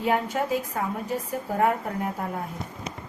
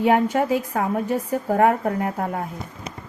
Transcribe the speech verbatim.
यांच्यात एक सामंजस्य करार करण्यात आला आहे.